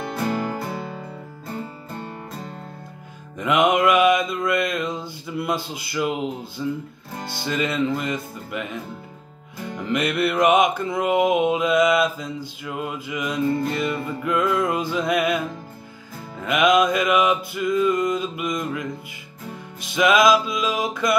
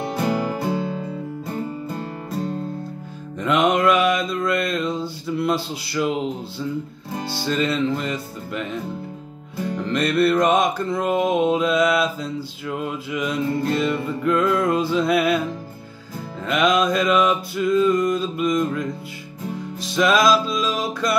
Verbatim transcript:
Then I'll ride the rails to Muscle Shoals and sit in with the band, and maybe rock and roll to Athens, Georgia, and give the girls a hand. And I'll head up to the Blue Ridge, south to Low Country.